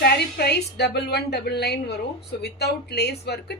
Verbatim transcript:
saree price one one nine nine வரும். So without lace work